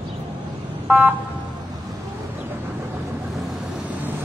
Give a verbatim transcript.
(no speech)